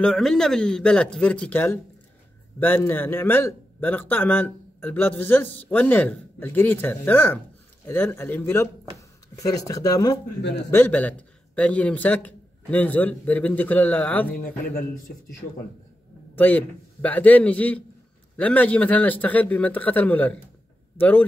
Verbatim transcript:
لو عملنا بالبلت فيرتيكال بنعمل بنقطع من البلاد فيزلز والنيرف الجريتر. تمام. اذا الانفلوب كثير استخدامه بالبلت. بنجي نمسك ننزل بربنديكولار للعظم يعني نقلب السفت شو. طيب بعدين نجي لما اجي مثلا اشتغل بمنطقة المولر ضروري